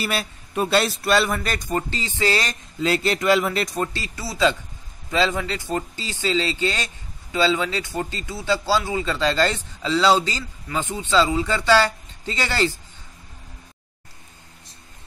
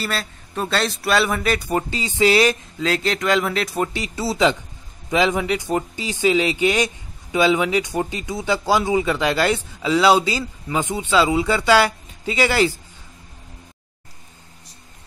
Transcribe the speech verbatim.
में। तो guys twelve forty से लेके ट्वेल्व फोर्टी टू तक, ट्वेल्व फोर्टी से लेके ट्वेल्व फोर्टी टू तक कौन रूल करता है गाइस? अलाउद्दीन मसूद शाह रूल करता है। ठीक है गाइस।